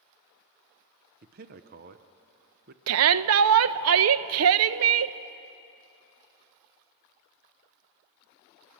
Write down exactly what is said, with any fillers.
A pit, I call it. But ten dollars? Are you kidding me?